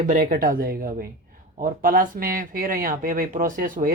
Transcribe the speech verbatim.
Bracket आ जाएगा भाई। और प्लस में फिर यहाँ पे भाई प्रोसेस हुए